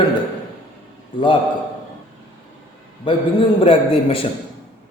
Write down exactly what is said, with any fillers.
lock by bringing back the machine.